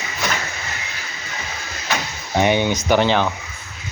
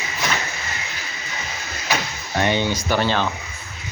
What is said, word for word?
Ay, yung star niya, oh.